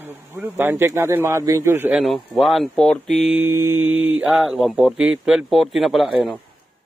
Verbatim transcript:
Time check natin mga adventures, ano, one forty, ah, one forty, twelve forty na pala, ano.